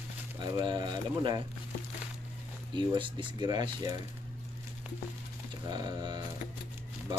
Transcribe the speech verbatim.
para alam mo na, iwas disgrasya, tsaka